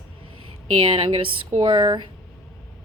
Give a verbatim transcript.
And I'm going to score